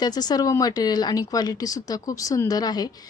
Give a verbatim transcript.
त्याचं सर्व मटेरियल आणि क्वालिटीसुद्धा खूप सुंदर आहे.